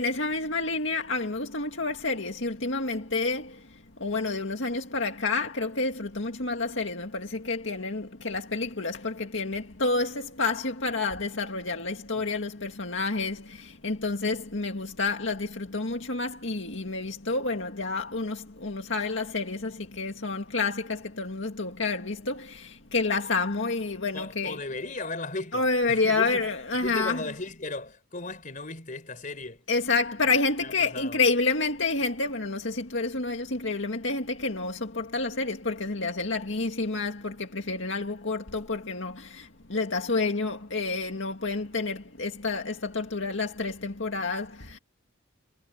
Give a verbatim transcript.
En esa misma línea, a mí me gusta mucho ver series y últimamente, o bueno, de unos años para acá, creo que disfruto mucho más las series. Me parece que tienen, que las películas, porque tiene todo ese espacio para desarrollar la historia, los personajes. Entonces me gusta, las disfruto mucho más y, y me he visto, bueno, ya uno, uno sabe las series así que son clásicas que todo el mundo tuvo que haber visto, que las amo y bueno, o, que... O debería haberlas visto. O debería haber, ajá. Cuando decís, pero ¿cómo es que no viste esta serie? Exacto, pero hay gente que increíblemente, hay gente, bueno, no sé si tú eres uno de ellos, increíblemente hay gente que no soporta las series porque se le hacen larguísimas, porque prefieren algo corto, porque no les da sueño, eh, no pueden tener esta, esta tortura de las tres temporadas.